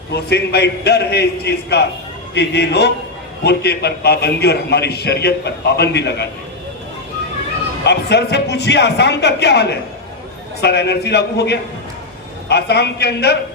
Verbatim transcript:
तो सिंध भाई डर है इस चीज का कि ये लोग बुर्के पर पाबंदी और हमारी शरीयत पर पाबंदी लगाते हैं। अब सर से पूछिए आसाम का क्या हाल है। सर एनआरसी लागू हो गया, आसाम के अंदर